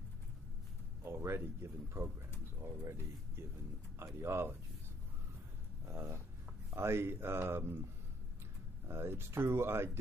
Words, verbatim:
already given programs, already given ideologies. Uh, I, um, uh, it's true, I